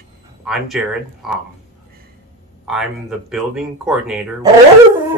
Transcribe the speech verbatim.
I'm Jared. Um, I'm the building coordinator.